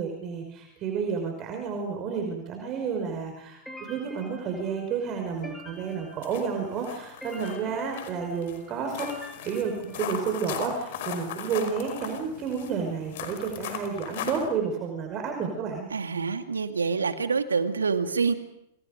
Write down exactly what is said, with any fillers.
việc nè, thì bây giờ mà cãi nhau nữa thì mình cảm thấy như là thứ nhất là mất thời gian, thứ hai là mình còn đang làm khổ nhau nữa. Nên thành ra á, là dù có có kiểu như cái việc xung đột á, thì mình cũng luôn né tránh cái vấn đề này để cho cả hai giảm bớt đi một phần nào đó áp lực các bạn. À hả, như vậy là cái đối tượng thường xuyên